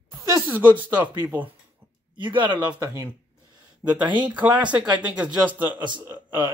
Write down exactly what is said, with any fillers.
This is good stuff, people. You gotta love Tajín. The Tajín Classic, I think, is just a, a, a